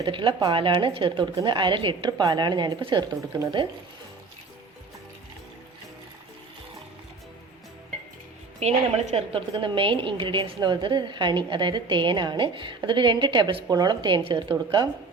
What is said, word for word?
എടുത്തിട്ടുള്ള പാലാണ് ചേർത്ത് കൊടുക്കുന്നത്. അര ലിറ്റർ പാലാണ് ഞാനിപ്പോൾ ചേർത്ത് കൊടുക്കുന്നത്. പിന്നെ നമ്മൾ ചേർത്ത് കൊടുക്കുന്ന മെയിൻ ഇൻഗ്രീഡിയൻസ് എന്ന് പറയുന്നത് ഹണി, അതായത് തേനാണ്. അതൊരു രണ്ട് ടേബിൾ സ്പൂണോളം തേൻ ചേർത്ത് കൊടുക്കാം.